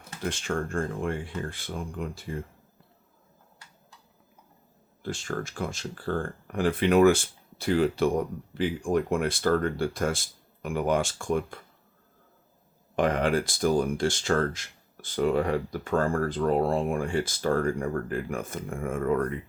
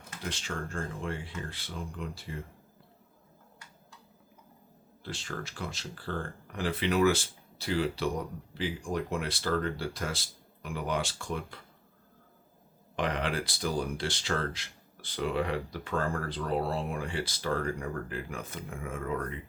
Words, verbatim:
discharge right away here, so I'm going to discharge constant current. And if you notice too, it'll be like when I started the test on the last clip, I had it still in discharge, so I had the parameters were all wrong. When I hit start, it never did nothing, and I'd already